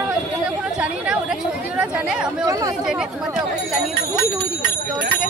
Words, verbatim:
জানি না, ওটা সত্যি ওরা জানে, আমি ওখানে জেনে তোমাদের অবশ্যই জানিয়ে দেবো। তো ঠিক আছে।